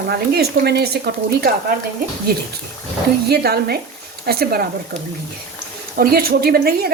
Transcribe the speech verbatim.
बना लेंगे। इसको मैंने ऐसे कटोरी का आकार देंगे, ये देखिए। तो ये दाल मैं ऐसे बराबर कर ली है और ये छोटी बन रही है।